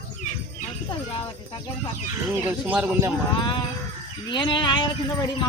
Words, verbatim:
సుమారుగా ఉందమ్మా నేనే ఆయన కింద పడి